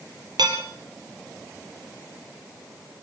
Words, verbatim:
(no speech)